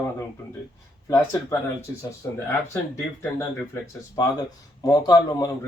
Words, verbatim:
ఉంటుంది, flaccid paralysis వస్తుంది, absent deep tendon reflexes, పాద మోకాల్లో మనం